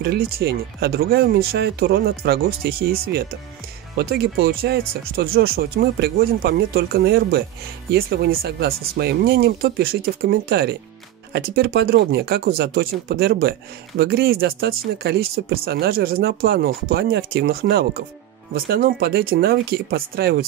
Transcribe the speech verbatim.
при лечении, а другая уменьшает урон от врагов стихии света. В итоге получается, что Джошуа Тьмы пригоден по мне только на эр бэ. Если вы не согласны с моим мнением, то пишите в комментарии. А теперь подробнее, как он заточен под эр бэ. В игре есть достаточное количество персонажей разноплановых в плане активных навыков. В основном под эти навыки и подстраивают